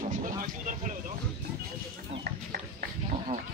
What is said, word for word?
उधर खड़े हो जाओ।